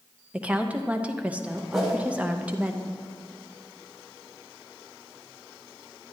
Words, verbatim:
The Count of Monte Cristo offered his arm to Manuel.